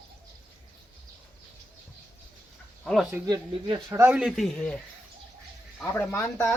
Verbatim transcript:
હાલો cigarette બિગરેટ સડાવી લીધી છે આપણે માનતા